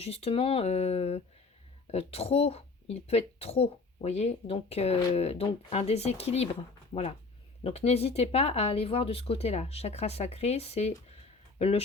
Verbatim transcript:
justement euh, euh, trop, il peut être trop, vous voyez, donc, euh, donc un déséquilibre, voilà. Donc n'hésitez pas à aller voir de ce côté-là. Chakra sacré, c'est le